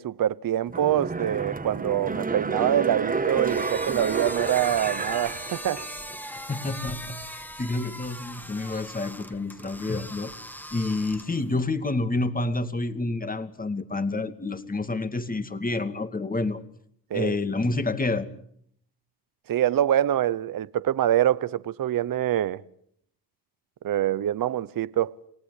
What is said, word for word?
super tiempos de cuando me peinaba de ladito y decía que la vida no era nada. Sí, creo que todos hemos tenido esa época en nuestras vidas, ¿no? Y sí, yo fui cuando vino Panda, soy un gran fan de Panda, lastimosamente se disolvieron, ¿no? Pero bueno, sí. eh, la música queda. Sí, es lo bueno, el, el Pepe Madero que se puso bien, eh, eh, bien mamoncito.